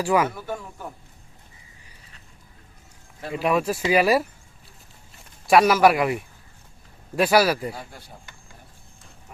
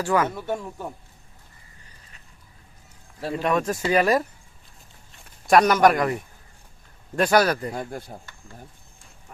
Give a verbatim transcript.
জোয়ান নতুন নতুন এটা হচ্ছে সিরিয়ালের চার নাম্বার গাভী দেশাল জাতের। হ্যাঁ দেশাল।